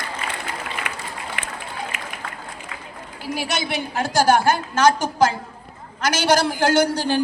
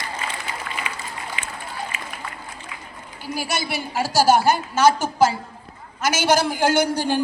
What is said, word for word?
இந்நிகழ்வின் அடுத்ததாக நாட்டுப்பண். அனைவரும் எழுந்து நின்று